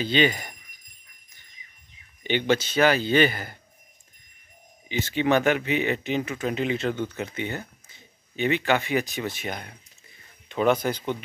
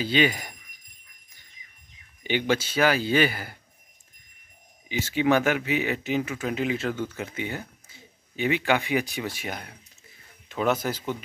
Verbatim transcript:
ये है, एक बछिया ये है। इसकी मदर भी अठारह टू बीस लीटर दूध करती है। ये भी काफ़ी अच्छी बछिया है। थोड़ा सा इसको